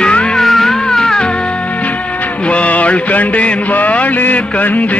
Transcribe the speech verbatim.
வாழ் கண்டேன் வாழு கண்டேன்